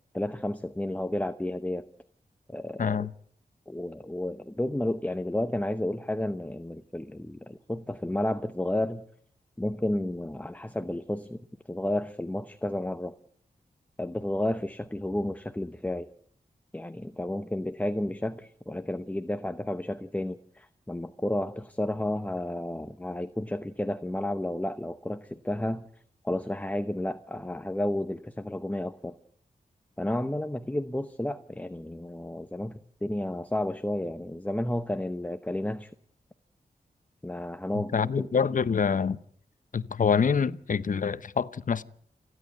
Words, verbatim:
تلاتة خمسة اتنين اللي هو بيلعب بيها ديت. آه، مم. و- ودول ملو- يعني دلوقتي انا عايز اقول حاجه ان ان في ال- ال- الخطه في الملعب بتتغير، ممكن على حسب الخصم بتتغير في الماتش كذا مره، بتتغير في الشكل الهجومي والشكل الدفاعي. يعني انت ممكن بتهاجم بشكل، ولكن لما تيجي تدافع تدافع بشكل تاني. لما الكرة هتخسرها ه- هيكون شكل كده في الملعب، لو لا لو الكرة كسبتها خلاص راح اهاجم، لا ه- هزود الكثافة الهجومية اكتر. فنوعا ما لما تيجي تبص لا يعني آه، زمان كانت الدنيا صعبة شوية. يعني زمان هو كان الكاليناتشو، احنا انت هنقف عارف ضد. برضو ال- القوانين اللي اتحطت مثلا